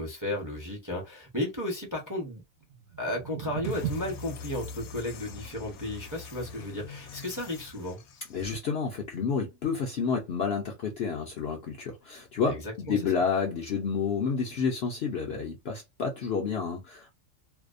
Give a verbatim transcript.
atmosphère, logique, hein. Mais il peut aussi, par contre, à contrario, être mal compris entre collègues de différents pays. Je sais pas si tu vois ce que je veux dire? Est-ce que ça arrive souvent? Mais justement, en fait, l'humour, il peut facilement être mal interprété, hein, selon la culture. Tu vois, Exactement, des c'est ça. blagues, des jeux de mots, même des sujets sensibles, eh ben, ils passent pas toujours bien, hein.